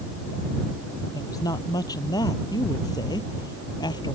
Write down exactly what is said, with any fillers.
There was not much in that, you would say, after